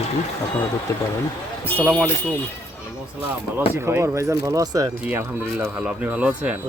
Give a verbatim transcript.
আপনারা দেখতে পারেন। আসসালামু আলাইকুম। ওয়ালাইকুম আসসালাম। ভালো আছেন? খবর ভাইজান, ভালো আছেন? জি আলহামদুলিল্লাহ ভালো। আপনি ভালো আছেন?